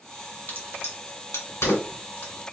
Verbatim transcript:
(no speech)